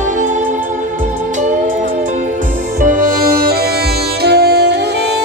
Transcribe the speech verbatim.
(no speech)